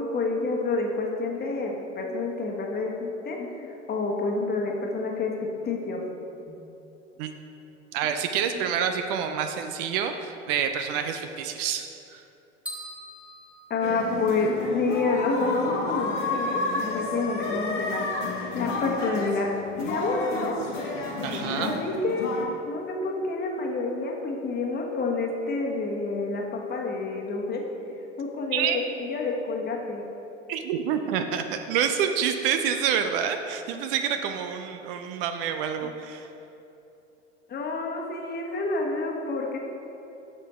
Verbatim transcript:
Por ejemplo, de cuestión de personas que en verdad existen o, por ejemplo, de personajes ficticios. A ver, si quieres primero así como más sencillo de personajes ficticios. Ah, pues sí, a lo mejor la personalidad. Ajá. No sé por qué la mayoría coincidimos con este de la papa de dulce o con el castillo de Colgate. No es un chiste, si es de verdad. Yo pensé que era como un, un mame o algo.